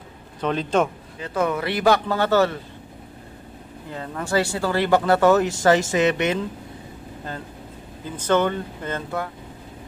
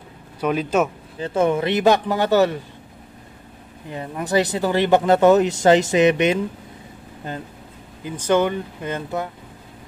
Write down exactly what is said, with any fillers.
Solid to. Ito, Reebok mga tol. Yan, ang size nitong Reebok na to is size seven. Yan, insole, ayan pa.